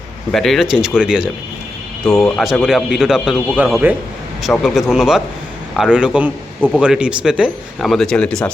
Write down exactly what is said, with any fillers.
ব্যাটারিটা চেঞ্জ করে দেওয়া যাবে। তো আশা করি ভিডিওটা আপনাদের উপকার হবে। সকলকে ধন্যবাদ। আর ওইরকম উপকারী টিপস পেতে আমাদের চ্যানেলটি সাবস্ক্রাইব